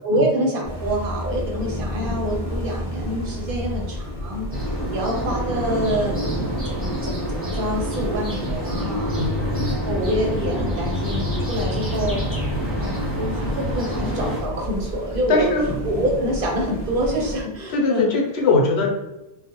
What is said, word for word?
我也可能想拖哈，我也可能会想，哎呀，我读两年时间也很长，也要花个怎么怎么怎么着四五万美元哈，我也也很担心出来之后，会不会还是找不到工作？就我但是我我可能想的很多，就是对对对，这这个我觉得